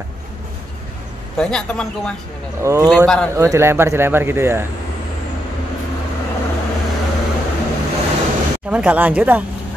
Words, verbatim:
Banyak temanku Mas. Oh, dilempar, oh dilempar, dilempar gitu ya. Cuman gak lanjut ah.